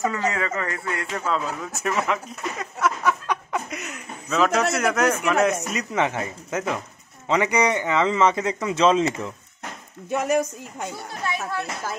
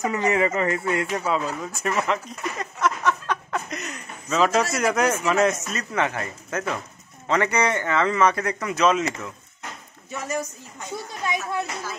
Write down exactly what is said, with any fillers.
মেয়ে দেখো হেসে হেসে পাগল বলছে বাকি ব্যাপারটা হচ্ছে যাতে মানে স্লিপ না খায়, তাই তো? অনেকে আমি মাকে দেখতাম জল নিত, জলেও